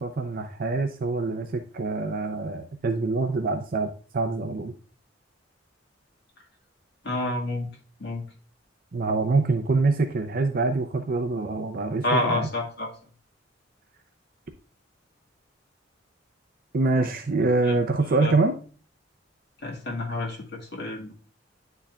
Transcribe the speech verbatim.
مصطفى النحاس هو اللي مسك آه، حزب الوفد بعد سعد سعد زغلول. اه، ممكن ممكن. ما هو ممكن يكون مسك الحزب عادي وخد برضه أو بقى رئيس اه، اه، وزراء. صح صح صح. ماشي، آه، تاخد سؤال يلا، كمان. لا استنى احاول اشوف لك سؤال.